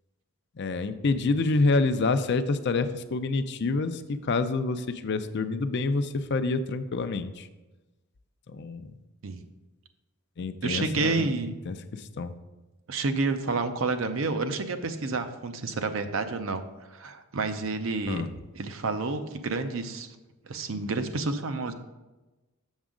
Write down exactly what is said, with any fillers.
É, impedido de realizar certas tarefas cognitivas que, caso você tivesse dormido bem, você faria tranquilamente. Então, Sim. tem, Eu tem essa, cheguei, tem essa questão. eu cheguei a falar um colega meu, eu não cheguei a pesquisar a fundo se isso era verdade ou não, mas ele, Ah, ele falou que grandes, assim, grandes pessoas famosas